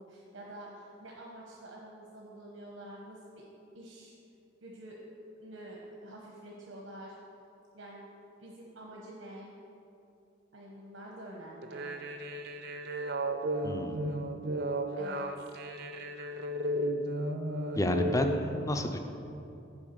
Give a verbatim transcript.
Ya da ne amaçla aramızda bulunuyorlar, nasıl bir iş gücünü hafifletiyorlar, yani bizim amacı ne? Hani bunlar da önemli. Evet. Yani ben nasıl